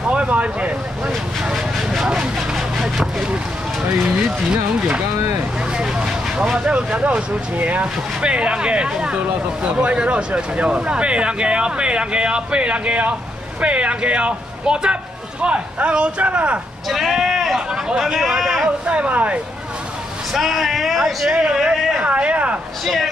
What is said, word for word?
얼마 한 개?哎，你钱啊，好久刚嘞。我这有这有收钱啊，八人嘅。我喺度收錢咗。八人嘅哦，八人嘅哦，八人嘅哦，八人嘅哦，五十，快！啊，五十啊，一個，兩個，再買，三個，四個，四個。